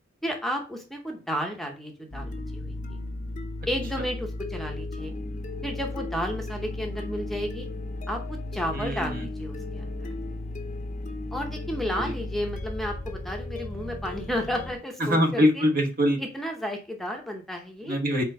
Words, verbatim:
फिर आप उसमें वो दाल डालिए जो दाल बची हुई थी। एक दो अच्छा। मिनट उसको चला लीजिए। फिर जब वो दाल मसाले के अंदर मिल जाएगी, आप वो चावल डाल हुँ। दीजिए उसके अंदर। और देखिए मिला जी। लीजिए, मतलब मैं आपको बता रही हूँ मेरे मुँह में पानी आ रहा है सोच कर के। बिल्कुल, बिल्कुल। इतना ज़ायकेदार बनता है ये। मैं भी वही